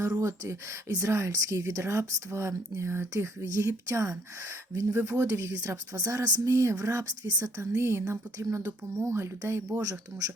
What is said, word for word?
народ ізраїльський від рабства тих єгиптян. Він виводив їх із рабства. Зараз ми в рабстві сатани, нам потрібна допомога людей Божих, тому що